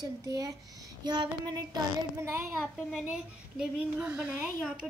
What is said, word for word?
चलते हैं। यहाँ पे मैंने टॉयलेट बनाया है, यहाँ पे मैंने लिविंग रूम बनाया है, यहाँ पे